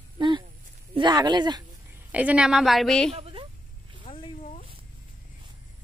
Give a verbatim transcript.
যা আগলৈ যা এইজনী আমাৰ বাৰ্বি